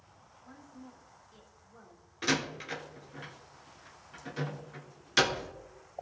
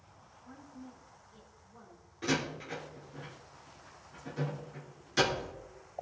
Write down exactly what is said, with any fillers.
Once met, it won't.